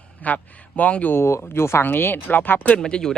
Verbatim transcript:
นะครับมองอยู่อยู่ฝั่งนี้เราพับขึ้นมันจะอยู่